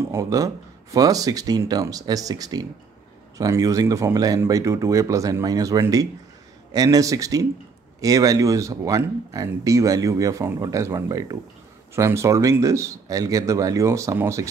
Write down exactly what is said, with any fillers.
of the first sixteen terms, S sixteen. So I am using the formula n by two, two a plus n minus one d. N is sixteen, a value is one and d value we have found out as one by two. So I am solving this. I'll get the value of sum of sixteen.